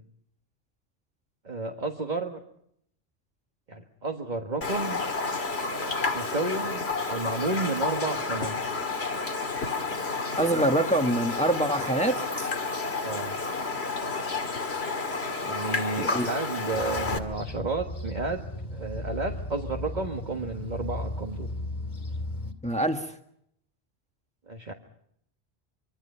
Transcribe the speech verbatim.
آه، اصغر يعني اصغر رقم مكون او معمول من اربع خانات. اصغر رقم من اربع خانات. اه يعني احاد، آه، عشرات، مئات، آه، الاف. اصغر رقم مكون من الاربع ارقام دول. ألف. ماشي.